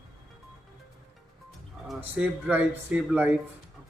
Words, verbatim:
uh, save drive, save life.